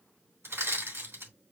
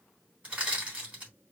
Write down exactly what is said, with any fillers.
(no speech)